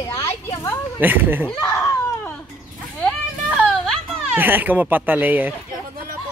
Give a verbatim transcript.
¡Ay, ¡Hello! ¡Hello! ¡Vamos! Como pataleia.